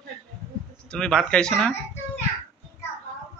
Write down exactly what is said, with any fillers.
তুমি ভাত খাইছো না?